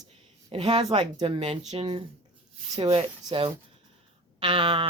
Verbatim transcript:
It has like dimension to it. So, uh,